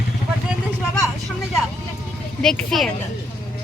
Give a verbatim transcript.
বাবা সামনে যা দেখছি আমি